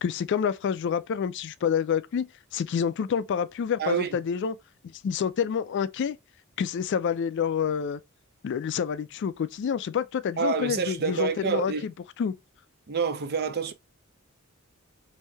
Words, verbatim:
que c'est comme la phrase du rappeur, même si je suis pas d'accord avec lui, c'est qu'ils ont tout le temps le parapluie ouvert. Par Ah exemple, oui. tu as des gens, ils ils sont tellement inquiets que c'est- ça va les, leur, euh, le- ça va les tuer au quotidien. Je sais pas, toi, tu as dû en Ah, mais connaître ça, je des, suis des d'accord gens avec tellement toi. inquiets Et pour tout. non, il faut faire attention.